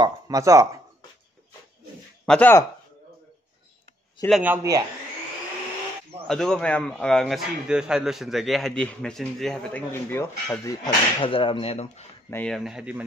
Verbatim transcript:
맞어 맞어 sila ngau dia aduga mayam ngasi video sai lo sinjage hadi machine je ha betang ring bio haji haji hajaram ne dum nai ram ne hadi